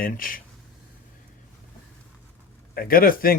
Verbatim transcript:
inch. I gotta think